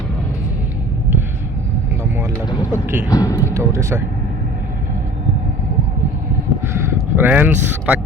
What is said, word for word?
Namuala ka mo pagki. Ito rin sa friends,